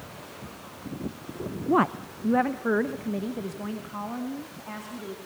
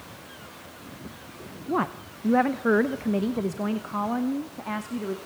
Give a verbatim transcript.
What? You haven't heard of the committee that is going to call on you to ask you to